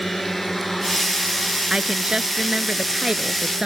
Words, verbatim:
I can just remember the title, but